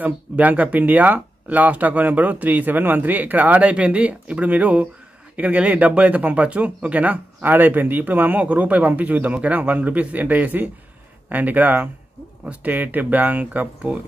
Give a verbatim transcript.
Bank of India, last account number three seven one three. ఇక్కడ add అయిపోయింది. ఇప్పుడు మీరు ఇక్కడికి వెళ్ళి డబ్బులు అయితే పంపచ్చు. ఓకేనా, యాడ్ అయిపోయింది. ఇప్పుడు మనము ఒక రూపాయి పంపి చూద్దాం. ఓకేనా, వన్ రూపీస్ ఎంటర్ చేసి అండ్ ఇక్కడ స్టేట్ బ్యాంక్ ఆఫ్